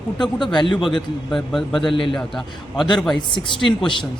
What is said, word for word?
कुठं कुठं व्हॅल्यू बघित ब बदललेल्या होत्या. Otherwise sixteen questions